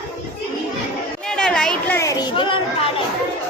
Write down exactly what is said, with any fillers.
ரைட்ல தெரியுது.